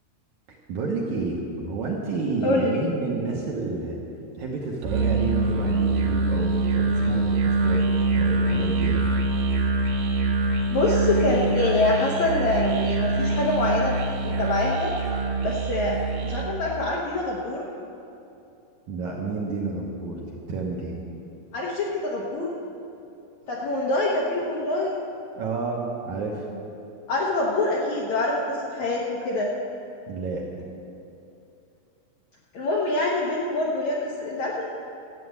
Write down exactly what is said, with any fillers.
باقول لِك إيه، هو أنتِ قُل لي. مين من الناس ال بتحبي تتفرّجي عليهم كده على اليوتيوب أو بتحبي تسمعي بودكاستات أو الحاجات ديّة؟ بُص كان يعني أنا حاسة إن يعني ما فيش حاجة معيّنة أنا كنت متابعاها، بس مش عارفة أنت عارف عارف دينا دبور؟ لأ، مين دينا دبور دي، بتعمل إيه؟ عارف شركة دبور بتاعة هيونداي، تمرين هيونداي؟ آه، عارفها. عارف دبور أكيد وعارف قصة حياته وكده. لأ. المهم يعني البنت برضه ليها قصة أنت عارف